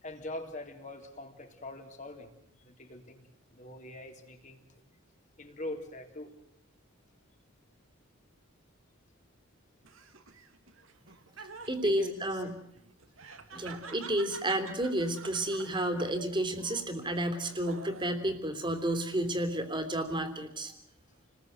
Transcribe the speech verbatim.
and jobs that involves complex problem solving, critical thinking. Though A I is making inroads there too. It is, uh, yeah, it is, and curious to see how the education system adapts to prepare people for those future uh, job markets.